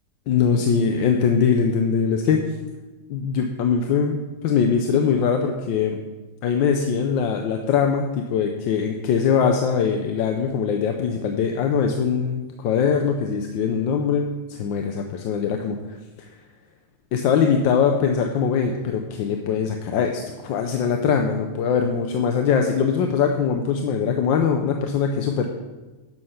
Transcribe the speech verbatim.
No, sí, entendible, entendible. Es que yo, a mí fue, pues mi, mi historia es muy rara porque a mí me decían la, la trama, tipo de que en qué se basa el, el anime, como la idea principal de, ah, no, es un cuaderno que si escriben un nombre, se muere esa persona. Yo era como, estaba limitado a pensar como, ven, pero ¿qué le pueden sacar a esto? ¿Cuál será la trama? No puede haber mucho más allá. Así, lo mismo me pasaba con One Punch Man, era como, ah, no, una persona que es súper